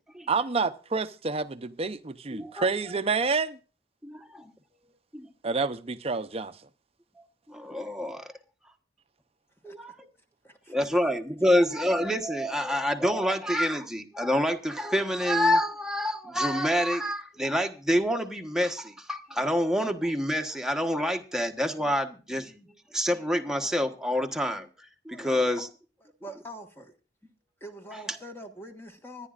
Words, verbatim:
I'm not pressed to have a debate with you, crazy man. Uh, that was B. Charles Johnson. Oh, that's right. Because uh, listen, I, I don't like the energy. I don't like the feminine, dramatic. They like they want to be messy. I don't want to be messy. I don't like that. That's why I just separate myself all the time. Because well, Alfred, it was all set up, written in stone.